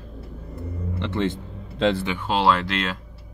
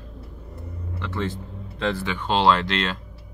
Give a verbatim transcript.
At least that's the whole idea.